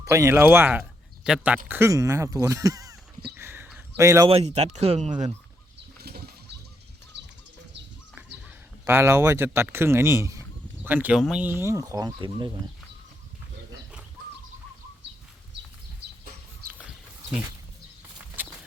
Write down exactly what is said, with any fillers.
เพราะอย่างเราว่าจะตัดครึ่งนะครับทุกคนไปเราว่าจะตัดครึ่งนะท่านปลาเราว่าจะตัดครึ่งไอ้นี่ขั้นเขียวไม่ของเต็มเลยนะนี่